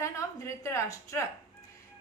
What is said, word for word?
Son of Dhritarashtra.